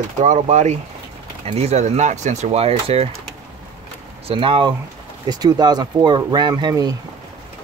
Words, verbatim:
The throttle body, and these are the knock sensor wires here. So now this two thousand four Ram Hemi